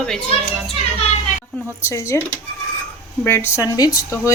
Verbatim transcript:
বেছে নিই মাছগুলো। এখন হচ্ছে এই যে ব্রেড স্যান্ডউইচ তো